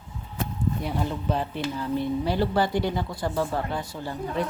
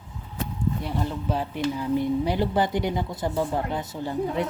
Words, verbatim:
Yung alugbati namin. May lugbati din ako sa baba kaso lang rich